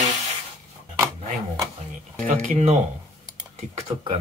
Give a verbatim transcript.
ないもん他に。ヒカキンの TikTok が